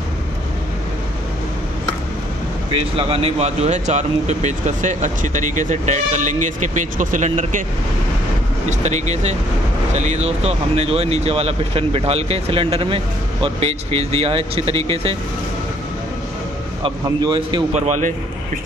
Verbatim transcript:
Paste लगाने के बाद जो है चार मुंह के पेचकस से अच्छी तरीके से टाइट कर लेंगे इसके पेच को सिलेंडर के इस तरीके से। चलिए दोस्तों, हमने जो है नीचे वाला पिस्टन बिठाल के सिलेंडर में और पेच खींच दिया है अच्छी तरीके से। अब हम जो है इसके ऊपर वाले